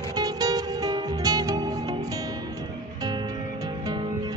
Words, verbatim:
(no speech)